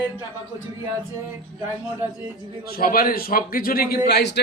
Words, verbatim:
টাকা কচুরি আছে, ডায়মন্ড আছে, সবারই সবকিছুরই কি প্রাইসটা